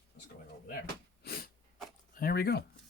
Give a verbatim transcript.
It's going over there. There we go.